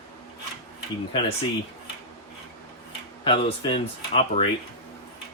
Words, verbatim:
you can kind of see how those fins operate.